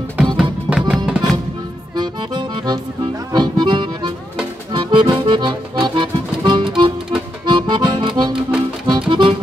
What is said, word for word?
(no speech)